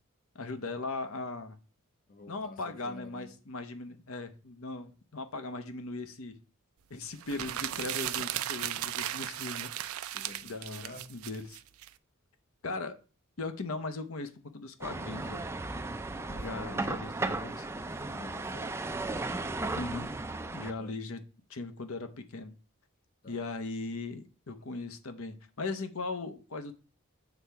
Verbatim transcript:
Ajudar ela a não Voltar a ser apagar, né? fêmea, né? Mas, mas diminuir, é, não, não apagar, mas diminuir esse, esse período de trevas do, do, do filme, Você já né? assistiu Da, já? deles. Cara, pior que não, mas eu conheço por conta dos quadrinhos. Já, já li os quadrinhos. Uhum. Já li, já tive quando eu era pequeno. E Tá. aí eu conheço também. Mas assim, qual, quais